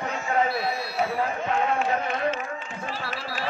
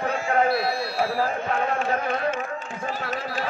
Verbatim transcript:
करावे. अभिमान पालवान जरा किसन पालवान